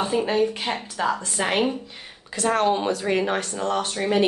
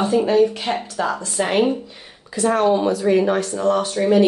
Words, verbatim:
I think they've kept that the same because our one was really nice in the last room anyway.